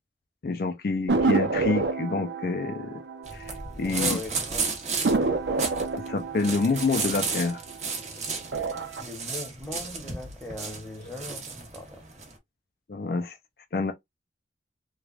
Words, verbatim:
les gens qui, qui intriguent, donc euh, et Ah ouais, il s'appelle le mouvement de la Terre. le mouvement de la Terre, j'ai jamais entendu parler. Euh, C'est c'est un